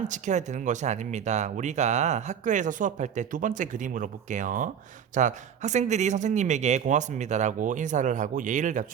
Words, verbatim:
지켜야 되는 것이 아닙니다. 우리가 학교에서 수업할 때 두 번째 그림으로 볼게요. 자, 학생들이 선생님에게 고맙습니다라고 인사를 하고 예의를 갖추